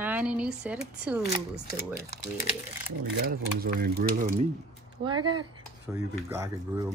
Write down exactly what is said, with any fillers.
Find a new set of tools to work with. All I got it for is so I can grill her meat. Well, I got it. So you could, I could grill